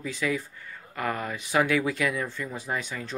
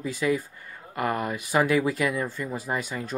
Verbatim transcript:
Be safe. Uh, Sunday weekend, everything was nice. I enjoyed